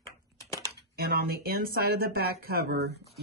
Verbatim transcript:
And on the inside of the back cover,